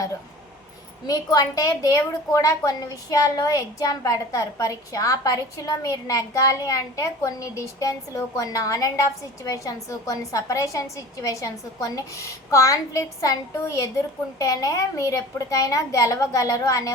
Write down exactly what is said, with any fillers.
మీకు అంటే దేవుడు కూడా కొన్ని విషయాల్లో ఎగ్జామ్ పెడతారు, పరీక్ష. ఆ పరీక్షలో మీరు నెగ్గాలి అంటే కొన్ని డిస్టెన్స్లు, కొన్ని ఆన్ అండ్ ఆఫ్ సిచ్యువేషన్స్, కొన్ని సపరేషన్ సిచ్యువేషన్స్, కొన్ని కాన్ఫ్లిక్ట్స్ అంటూ ఎదుర్కొంటేనే మీరు ఎప్పటికైనా గెలవగలరు అనే